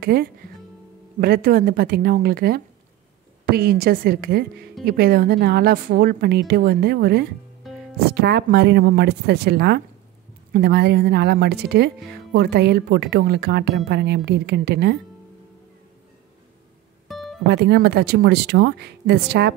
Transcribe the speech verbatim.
Breadth வந்து பார்த்திங்கன்னா உங்களுக்கு த்ரீ இன்ச்சஸ் இருக்குது. இப்போ இதை வந்து நாலாக ஃபோல்ட் பண்ணிவிட்டு வந்து ஒரு ஸ்ட்ராப் மாதிரி நம்ம மடித்து தைச்சிடலாம். இந்த மாதிரி வந்து நாலாக மடிச்சுட்டு ஒரு தையல் போட்டுட்டு உங்களுக்கு காட்டுறேன் பாருங்கள் எப்படி இருக்குன்ட்டுன்னு. பார்த்திங்கன்னா நம்ம தைச்சி முடிச்சிட்டோம். இந்த ஸ்ட்ராப்